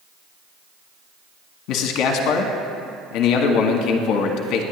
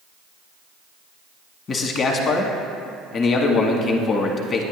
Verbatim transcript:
Missus Gaspar and the other woman came forward to face